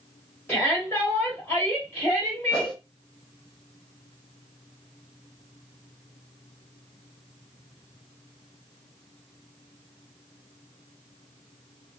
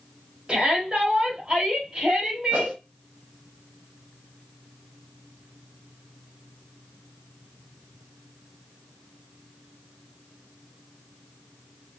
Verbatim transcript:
ten dollars? Are you kidding me?